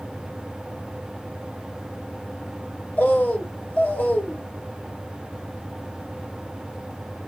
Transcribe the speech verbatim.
Oh, oh.